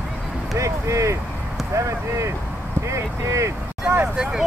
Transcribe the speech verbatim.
sixteen, seventeen, eighteen.